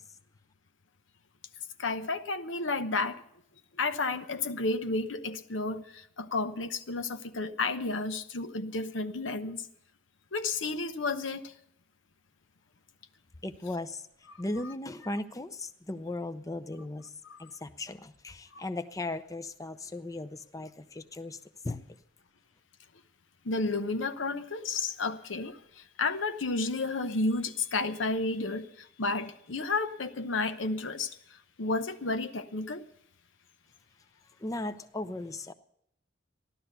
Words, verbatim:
Sci-fi can be like that. I find it's a great way to explore a complex philosophical ideas through a different lens. Which series was it? It was the Lumina Chronicles. The world building was exceptional, and the characters felt surreal despite the futuristic setting. The Lumina Chronicles? Okay. I'm not usually a huge sci-fi reader, but you have piqued my interest. Was it very technical? Not overly so.